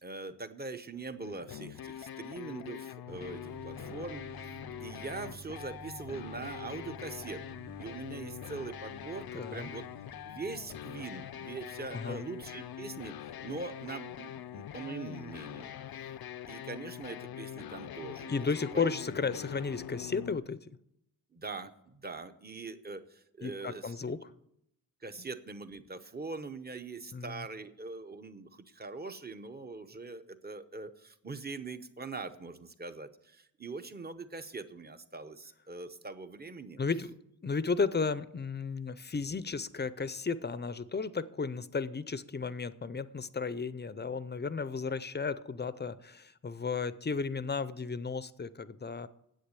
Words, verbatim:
Э, тогда еще не было всех этих стримингов, э, этих платформ. И я все записывал на аудиокассету. И у меня есть целая подборка, Так. прям вот весь Queen, ве- вся э, Ага. лучшие песни, но на, по моему мнению. И, конечно, эти песни там тоже. И до сих пор еще сокра- сохранились кассеты вот эти? Да, да. И, э, И как э, там с- звук? кассетный магнитофон у меня есть Мгм. старый. э, Он хоть и хороший, но уже это э, музейный экспонат, можно сказать. И очень много кассет у меня осталось э, с того времени. Но ведь, но ведь вот эта м, физическая кассета, она же тоже такой ностальгический момент, момент настроения, да, он, наверное, возвращает куда-то в те времена, в девяностые, когда